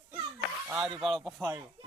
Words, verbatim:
આ રી પાળો પપ્પા આવ્યો.